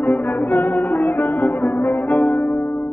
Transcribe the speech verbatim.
(no speech)